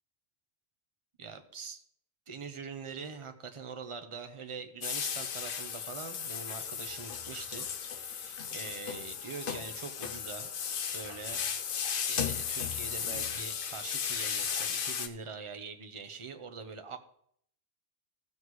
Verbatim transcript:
Ya ps- deniz ürünleri hakikaten oralarda hele Yunanistan tarafında falan benim arkadaşım gitmişti. Ee, diyor ki yani çok ucuza böyle e, Türkiye'de belki karşı kıyıya yoksa iki bin liraya yiyebileceğin şeyi orada böyle